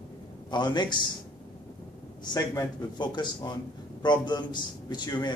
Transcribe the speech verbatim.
Our next segment will focus on problems which you may